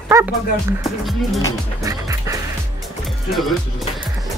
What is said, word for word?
Багажник привезли.